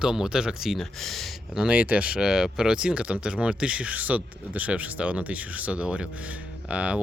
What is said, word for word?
тому теж акційна. На неї теж переоцінка, там теж може тисяча шістсот дешевше стало на тисячу шістсот доларів.